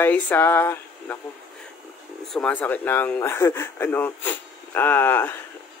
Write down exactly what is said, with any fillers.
Guys, ah, naku, sumasakit ng, ano, ah,